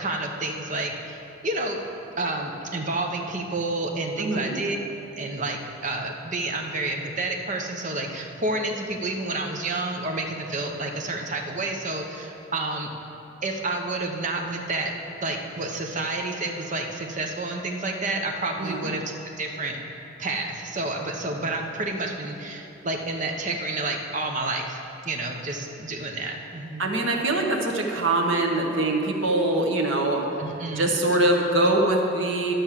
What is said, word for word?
kind of things like, you know, um, involving people in things mm-hmm. I did. And like, uh, be, I'm a very empathetic person. So like pouring into people even when I was young or making them feel like a certain type of way. So um, if I would have not with that, like what society said was like successful and things like that, I probably mm-hmm. would have took a different path. So, but so, but I've pretty much been like in that tech arena like all my life, you know, just doing that. I mean, I feel like that's such a common thing. People, you know, mm-hmm. just sort of go with the